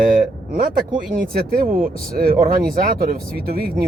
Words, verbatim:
На таку ініціативу організаторів Світових днів